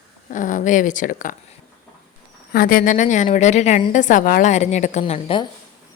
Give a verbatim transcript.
വേവിച്ചെടുക്കാം. ആദ്യം തന്നെ ഞാനിവിടെ ഒരു രണ്ട് സവാള അരിഞ്ഞെടുക്കുന്നുണ്ട്.